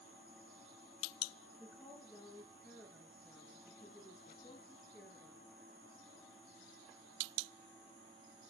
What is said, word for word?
The Cause Valley Paradise Valley because it is the closest paradise.